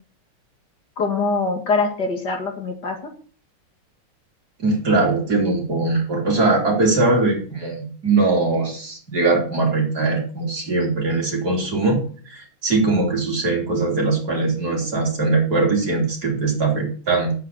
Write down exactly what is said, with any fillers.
cómo caracterizar lo que me pasa. Mm, Claro, entiendo un poco mejor. O sea, a pesar de como nos llegar como a recaer como siempre en ese consumo, sí como que suceden cosas de las cuales no estás tan de acuerdo y sientes que te está afectando.